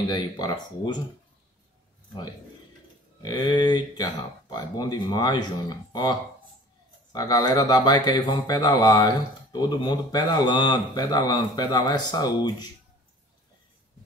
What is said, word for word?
Ainda aí o parafuso. Olha. Eita, rapaz, bom demais, Júnior. Ó, essa galera da bike aí, vamos pedalar, viu? Todo mundo pedalando, pedalando. Pedalar é saúde.